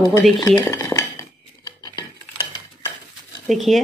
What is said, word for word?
उनको देखिए देखिए